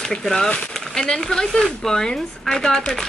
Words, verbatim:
picked it up. And then for like those buns, I got the